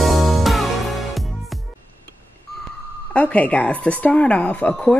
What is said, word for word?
Okay guys, to start off, of course